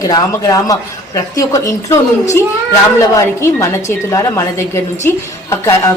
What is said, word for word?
గ్రామ గ్రామ ప్రతి ఒక్క ఇంట్లో నుంచి రాముల వారికి మన చేతులారా మన దగ్గర నుంచి